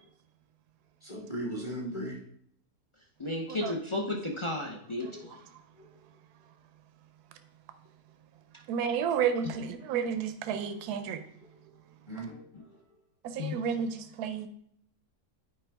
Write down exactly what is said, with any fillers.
So Bree was in Bree. Man, Kendrick, fuck with the card, bitch. Man, you really, you really just played Kendrick. Mm-hmm. I said you really just played.